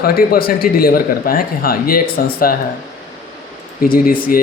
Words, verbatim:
thirty percent ही deliver कर पाए हैं कि हाँ ये एक संस्था है पी जी डी सी ए